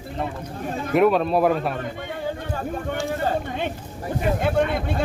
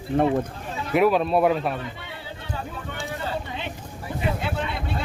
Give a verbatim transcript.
नव्वद. Video mobile सांगा.